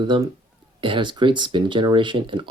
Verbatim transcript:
them. It has great spin generation and